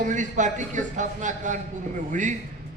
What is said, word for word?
Communist party की स्थापना कानपुर में हुई।